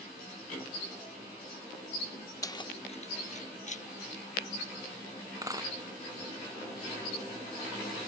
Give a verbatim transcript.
(no speech)